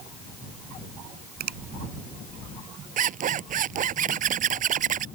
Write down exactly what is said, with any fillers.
(no speech)